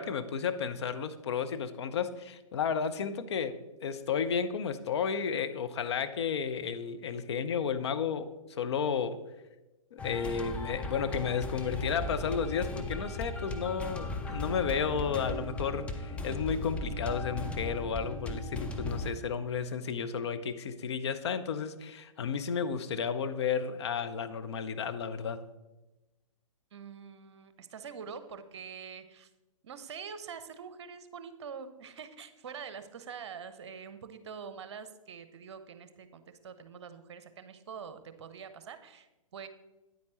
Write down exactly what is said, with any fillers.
que me puse a pensar los pros y los contras, la verdad siento que estoy bien como estoy. Eh, ojalá que el, el genio o el mago solo, eh, me- bueno, que me desconvertiera a pasar los días, porque no sé, pues no, no me veo, a lo mejor es muy complicado ser mujer o algo por el estilo, pues no sé, ser hombre es sencillo, solo hay que existir y ya está. Entonces, a mí sí me gustaría volver a la normalidad, la verdad. Mm, ¿estás seguro? Porque, no sé, o sea, ser mujer es bonito. Fuera de las cosas eh, un poquito malas que te digo que en este contexto tenemos las mujeres acá en México, te podría pasar.